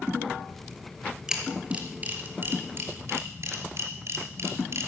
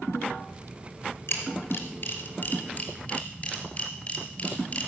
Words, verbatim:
(no speech)